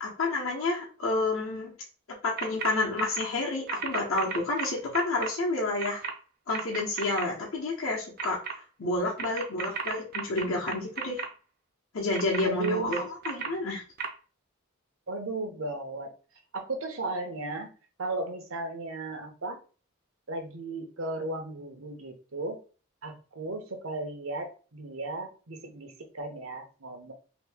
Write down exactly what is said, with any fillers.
apa namanya, mmm, tempat penyimpanan emasnya Harry, aku nggak tahu tuh, kan di situ kan harusnya wilayah konfidensial ya, tapi dia kayak suka bolak-balik bolak-balik, mencurigakan gitu deh. Aja-aja dia mau nyogok Oh, apa gimana? waduh gawat. Aku tuh soalnya kalau misalnya apa lagi ke ruang guru gitu, aku suka lihat dia bisik-bisik kan ya ngomong